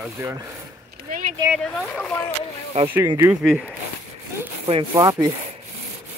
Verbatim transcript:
I was doing. Then you're there. There's also one over there. I was shooting Goofy, playing sloppy.